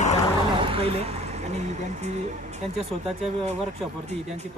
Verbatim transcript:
बनवलेले आहेत पहिले आणि त्यांची त्यांच्या स्वतःच्या वर्कशॉपवरती त्यांची